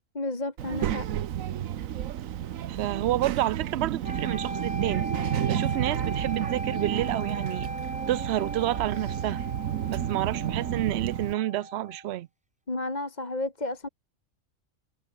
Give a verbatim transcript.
بالظبط، عندك حق. فهو برضو على فكرة برضو بتفرق من شخص للتاني. بشوف ناس بتحب تذاكر بالليل او يعني تسهر وتضغط على نفسها، بس ما اعرفش، بحس ان قلة النوم ده صعب شوية. معناها صاحبتي اصلا